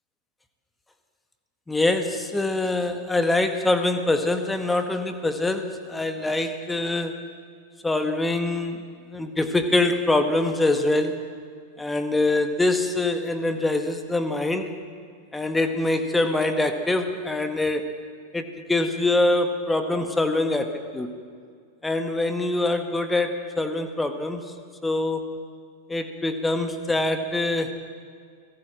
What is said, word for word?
Yes, uh, I like solving puzzles, and not only puzzles, I like uh, solving difficult problems as well. And uh, this uh, energizes the mind, and it makes your mind active, and it, it gives you a problem solving attitude. And when you are good at solving problems, so it becomes that. Uh,